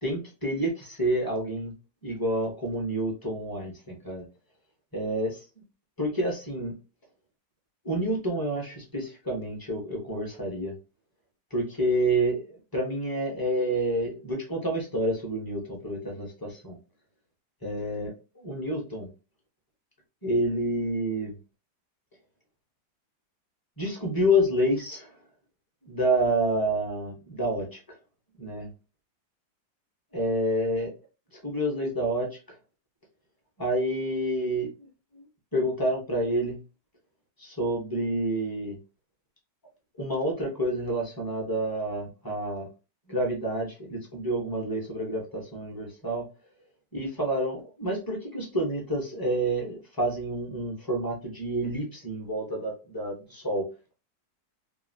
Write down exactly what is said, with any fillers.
tem que, teria que ser alguém igual como Newton ou Einstein, cara. É, s- porque assim, o Newton eu acho especificamente eu, eu conversaria. Porque pra mim é, é- Vou te contar uma história sobre o Newton, aproveitar essa situação. O Newton, ele descobriu as leis da, da ótica, né? É, descobriu as leis da ótica. Aí perguntaram para ele sobre uma outra coisa relacionada à, à gravidade. Ele descobriu algumas leis sobre a gravitação universal e falaram: mas por que que os planetas é, fazem um, um formato de elipse em volta da- da- do Sol?